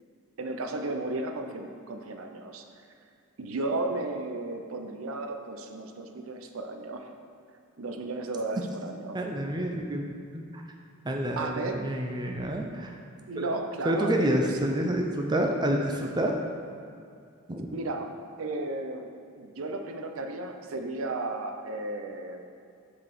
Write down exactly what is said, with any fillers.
en el caso de que me muriera con cien, con cien años, yo me pondría pues unos dos millones por año. dos millones de dólares por año. A ver. No, claro. ¿Pero tú querías? ¿Saldrías a disfrutar? ¿A disfrutar? Mira, eh, yo lo primero que haría sería eh,